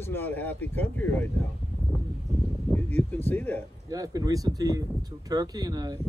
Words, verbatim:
It's not a happy country right now. You, you can see that. Yeah, I've been recently to Turkey and I